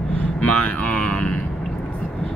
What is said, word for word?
my um